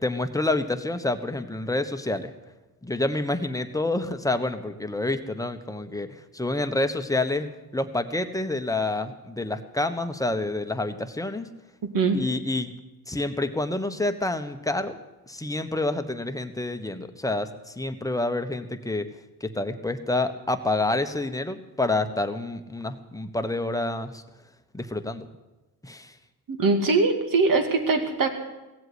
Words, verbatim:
te muestro la habitación, o sea, por ejemplo, en redes sociales. Yo ya me imaginé todo, o sea, bueno, porque lo he visto, ¿no? Como que suben en redes sociales los paquetes de, la, de las camas, o sea, de, de las habitaciones, uh-huh. y, y siempre y cuando no sea tan caro, siempre vas a tener gente yendo. O sea, siempre va a haber gente que, que está dispuesta a pagar ese dinero para estar un, una, un par de horas disfrutando. Sí, sí, es que está... está...